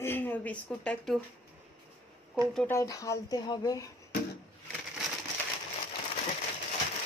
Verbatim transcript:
বিস্কুটটা একটু কৌটোটায় ঢালতে হবে।